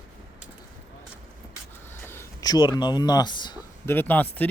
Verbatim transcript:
Чорна в нас дев'ятнадцятий рік.